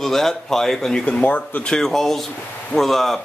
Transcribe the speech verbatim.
that pipe, and you can mark the two holes where the